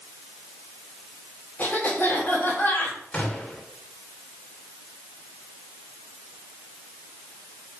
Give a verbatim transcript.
(no speech)